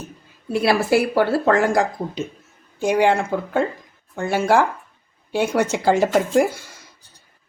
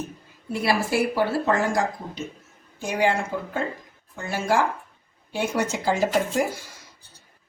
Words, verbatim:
இன்றைக்கி நம்ம செய்ய போகிறது பொடலங்காய் கூட்டு. தேவையான பொருட்கள்: பொடலங்காய், வேக வச்ச கடலைப்பருப்பு,